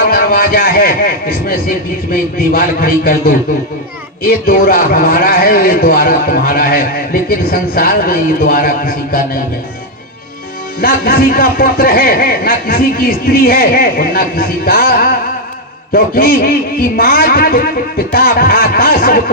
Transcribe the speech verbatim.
दरवाजा है, इसमें से बीच में दीवार खड़ी कर दो, ये द्वारा हमारा है, ये द्वारा तुम्हारा है। लेकिन संसार में ये द्वारा किसी का नहीं है, ना किसी का पुत्र है, ना किसी की स्त्री है, और ना किसी का, क्योंकि कि माँ पिता भ्राता सब